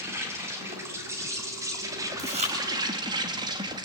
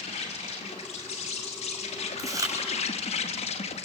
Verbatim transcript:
(no speech)